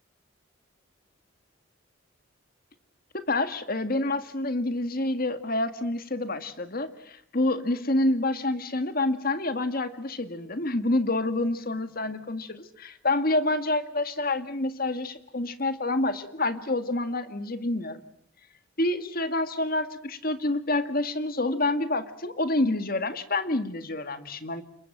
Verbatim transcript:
Süper. Eee, benim aslında İngilizceyle hayatım lisede başladı. Bu lisenin başlangıçlarında ben bir tane yabancı arkadaş edindim. Bunun doğruluğunu sonra seninle konuşuruz. Ben bu yabancı arkadaşla her gün mesajlaşıp konuşmaya falan başladım. Hâlbuki o zamanlar İngilizce bilmiyorum. Bir süreden sonra artık üç dört yıllık bir arkadaşlığımız oldu. Ben bir baktım, o da İngilizce öğrenmiş, ben de İngilizce öğrenmişim. Hani